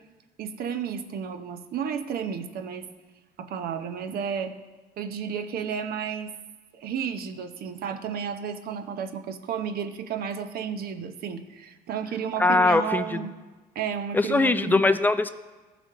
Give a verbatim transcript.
extremista em algumas. Não é extremista, mas a palavra, mas é. Eu diria que ele é mais rígido, assim, sabe? Também, às vezes, quando acontece uma coisa comigo, ele fica mais ofendido, assim. Então, eu queria uma Ah, ofendido. opinião. É, uma Eu sou opinião rígido, mas dele. não desse